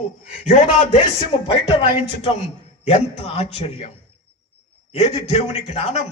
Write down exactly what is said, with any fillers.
యోధా దేశము బయట రాయించటం ఎంత ఆశ్చర్యం! ఏది దేవుని జ్ఞానం?